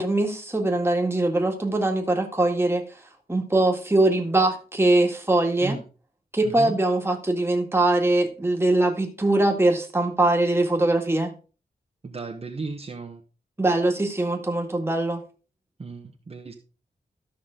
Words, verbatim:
Permesso per andare in giro per l'orto botanico a raccogliere un po' fiori, bacche e Mh. foglie, che poi Mh-mh. abbiamo fatto diventare l della pittura per stampare delle fotografie. Dai, bellissimo. Bello, sì, sì, molto, molto bello. Mh, belliss